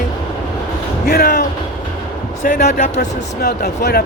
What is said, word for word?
You know, say no, that person smelled that. Why that